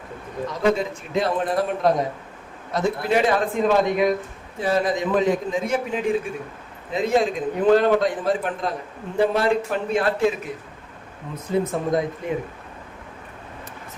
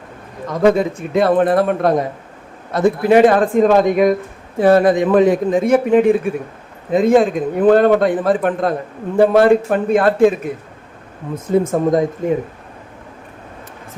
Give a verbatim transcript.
அபகரிச்சுக்கிட்டு அவங்க என்ன பண்ணுறாங்க. அதுக்கு பின்னாடி அரசியல்வாதிகள் எம்எல்ஏக்கு நிறைய பின்னாடி இருக்குதுங்க, நிறைய இருக்குதுங்க. இவங்க என்ன பண்ணுறாங்க, இந்த மாதிரி பண்ணுறாங்க. இந்த மாதிரி பண்பு யார்கிட்டே இருக்குது? முஸ்லீம் சமுதாயத்திலே இருக்குது.